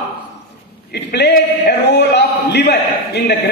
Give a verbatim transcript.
It plays a role of liver in the